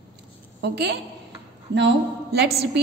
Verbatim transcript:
Okay. Now let's repeat